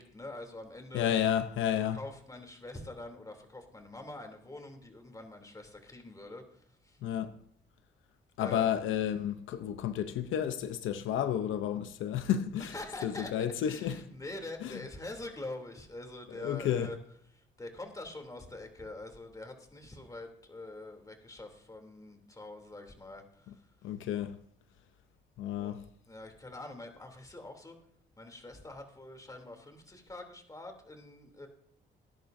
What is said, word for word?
Ne? Also am Ende ja, ja, ja, ja. verkauft meine Schwester dann oder verkauft meine Mama eine Wohnung, die irgendwann meine Schwester kriegen würde. Ja. Aber ähm, wo kommt der Typ her? Ist der, ist der Schwabe oder warum ist der, ist der so geizig? Nee, der, der ist Hesse, glaube ich. Also der, okay. äh, der kommt da schon aus der Ecke. Also der hat es nicht so weit äh, weggeschafft von zu Hause, sag ich mal. Okay. Ja, ja keine Ahnung. Mein, ach, weißt du, auch so, meine Schwester hat wohl scheinbar fünfzig K gespart in, äh,